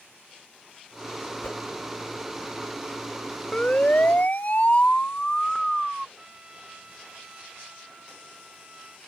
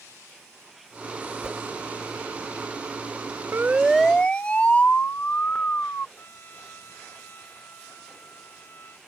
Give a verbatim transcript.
(no speech)